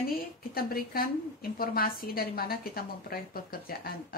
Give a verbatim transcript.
Ini kita berikan informasi dari mana kita memperoleh pekerjaan.